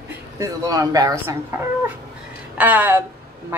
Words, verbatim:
This is a little embarrassing. Uh,